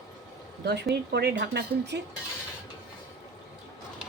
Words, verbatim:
দশ মিনিট পরে ঢাকনা খুলছি।